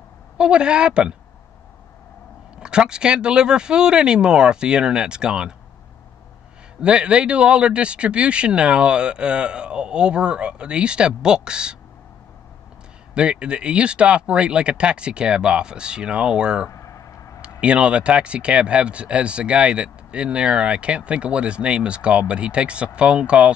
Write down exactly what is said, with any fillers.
Well, what happened? Trucks can't deliver food anymore if the internet's gone. They they do all their distribution now uh, over. Uh, they used to have books. They, they used to operate like a taxi cab office, you know, where, you know, the taxi cab has has a guy that in there. I can't think of what his name is called, but he takes the phone calls.